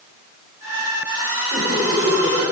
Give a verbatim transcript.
(no speech)